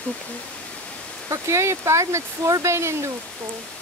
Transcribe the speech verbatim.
Parkeer je paard met voorbeen in de hoekpol.